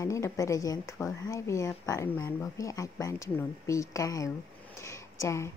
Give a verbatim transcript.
នេះដល់ពេលដែលយើងធ្វើហើយវាបរិមាណរបស់វាអាចបានចំនួនពីរកែវចា